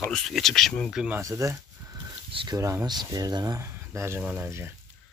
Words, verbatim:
Ustiga chiqish mumkin emas edi. Siz ko'ramiz, bu yerdan darjamalar.